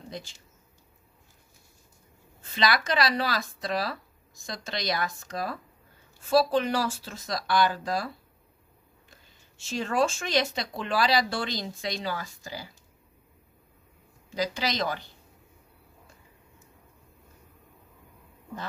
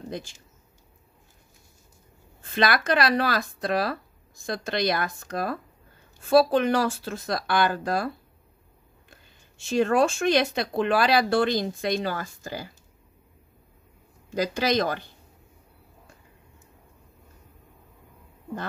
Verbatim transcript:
Deci, flacăra noastră să trăiască, focul nostru să ardă și roșu este culoarea dorinței noastre. De trei ori.